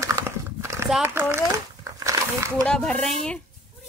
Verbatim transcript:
साफ हो गए। ये कूड़ा भर रही हैं।